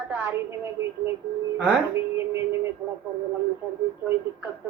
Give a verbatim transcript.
आ रही थी मैं बीच में कि अभी ये महीने में थोड़ा प्रॉब्लम है सर जी, कोई दिक्कत तो